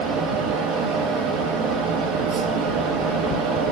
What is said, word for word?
(no speech)